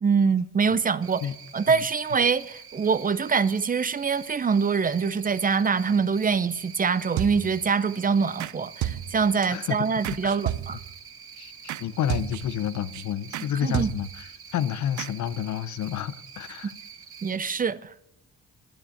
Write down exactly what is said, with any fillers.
嗯，没有想过，嗯呃，但是因为我我就感觉其实身边非常多人就是在加拿大，他们都愿意去加州，因为觉得加州比较暖和，像在加拿大就比较冷嘛。你过来你就不觉得冷过，这个叫什么？旱的旱死，涝的涝死吗？也是，